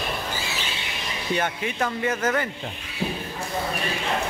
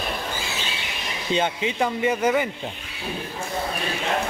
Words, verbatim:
Y aquí también de venta.